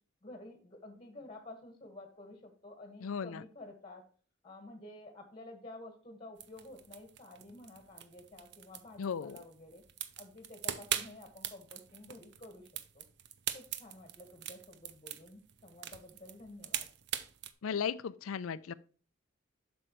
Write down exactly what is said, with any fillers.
घरी ग- अगदी घरापासून सुरुवात करू शकतो आणि हो ना. कमी खर्चात अ, म्हणजे आपल्याला ज्या वस्तूंचा उपयोग होत नाही, साली म्हणा कांद्याच्या किंवा हो. भाजीपाला वगैरे, अगदी त्याच्यापासूनही आपण कंपोस्टिंग घरी करू शकतो. खूप छान वाटलं तुमच्यासोबत बोलून. संवादाबद्दल धन्यवाद. मलाही खूप छान वाटलं.